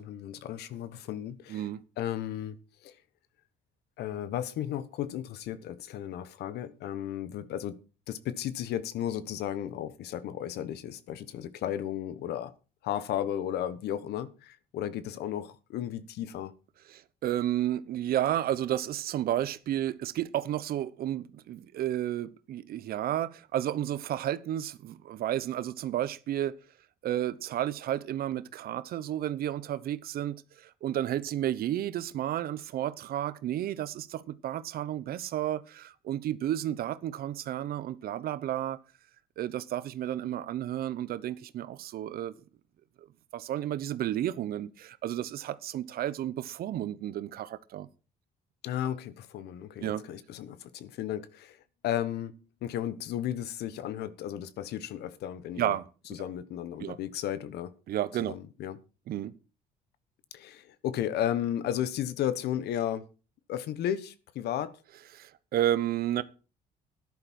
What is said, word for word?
Haben wir uns alle schon mal befunden. Mhm. Ähm, äh, was mich noch kurz interessiert als kleine Nachfrage, ähm, wird also das bezieht sich jetzt nur sozusagen auf, ich sage mal, Äußerliches, beispielsweise Kleidung oder Haarfarbe oder wie auch immer? Oder geht es auch noch irgendwie tiefer? Ähm, ja, also das ist zum Beispiel es geht auch noch so um, äh, ja, also um so Verhaltensweisen. Also zum Beispiel, äh, zahle ich halt immer mit Karte so, wenn wir unterwegs sind und dann hält sie mir jedes Mal 'n Vortrag: „Ne, das ist doch mit Barzahlung besser und die bösen Datenkonzerne und bla bla bla.“ Äh, das darf ich mir dann immer anhören und da denke ich mir auch so, äh: „Was sollen immer diese Belehrungen?“ Also, das ist hat zum Teil so 'n bevormundenden Charakter. Ah, okay, bevormunden. Okay, jetzt Ja. kann ich's besser nachvollziehen. Vielen Dank. Ähm, okay, und so wie das sich anhört, also das passiert schon öfter, wenn ihr Ja, zusammen miteinander ja. unterwegs seid oder Ja, genau. zusammen, ja? Mhm. Okay, ähm, also ist die Situation eher öffentlich, privat? Ähm, ne